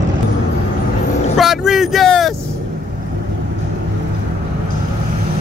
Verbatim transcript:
Rodriguez!